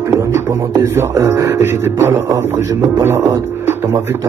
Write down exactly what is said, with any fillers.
Plus la nuit pendant des heures, euh, et j'étais pas là après, j'ai même pas la hâte. Dans ma vie,